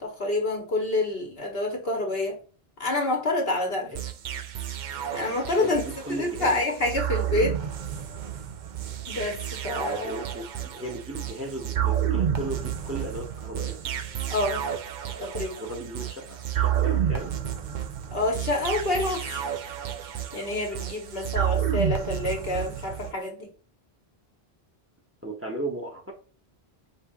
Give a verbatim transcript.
تقريبا كل الادوات الكهربائية. انا معترض على ده على فكرة. انا معترض ان الست تدفع اي حاجة في البيت، بس ف يعني تجيب جهاز وتجيب كله كل الادوات الكهربائية. اه تقريبا. وراجل بيقول الشقة الشقة بكام؟ اه الشقة وبايعها، يعني هي بتجيب مثلا غسالة، تلاجة، مش عارفة الحاجات دي. طب وبتعمله مؤخر؟